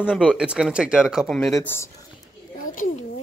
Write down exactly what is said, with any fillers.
Remember, it's gonna take Dad a couple minutes. I can do it.